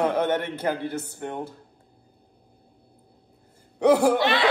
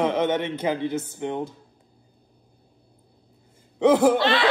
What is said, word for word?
Oh, oh, that didn't count. You just spilled.